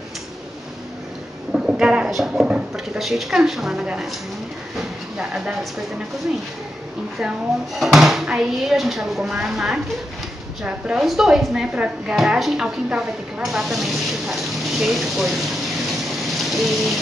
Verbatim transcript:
garagem, porque tá cheio de caixa lá na garagem, né? Das coisas da minha cozinha. Então, aí a gente alugou uma máquina já para os dois, né? Pra garagem, ao quintal vai ter que lavar também, porque tá cheio de coisa. E